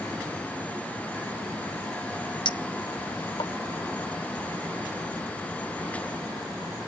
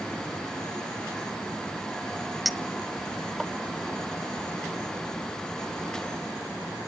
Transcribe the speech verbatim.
(no speech)